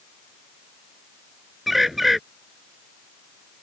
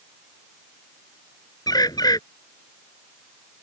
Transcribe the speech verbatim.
(no speech)